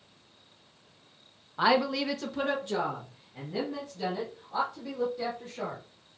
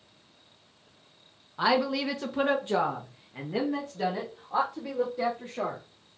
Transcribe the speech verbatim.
I believe it's a put-up job, and them that's done it ought to be looked after sharp.